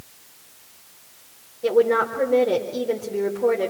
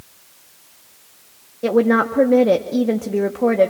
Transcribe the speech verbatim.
It would not permit it even to be reported